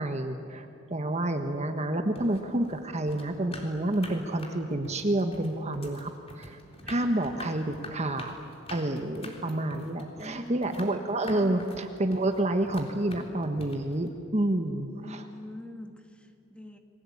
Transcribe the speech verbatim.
แกว่าอย่างนี้นะแล้วไม่ต้องไปพูดกับใครนะตรงนี้มันเป็น confidential เป็นความลับห้ามบอกใครเด็ดขาดเออประมาณนี้แหละนี่แหละทั้งหมดก็เออเป็น work life ของพี่นะตอนนี้อืม